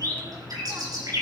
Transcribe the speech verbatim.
(no speech)